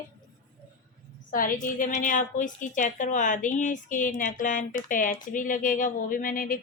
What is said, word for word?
सारी चीज़ें मैंने आपको इसकी चेक करवा दी हैं। इसकी नेकलाइन पे पैच भी लगेगा, वो भी मैंने